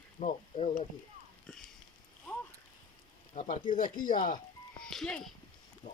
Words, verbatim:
No, es el de aquí. A partir de aquí ya... ¿Quién? No.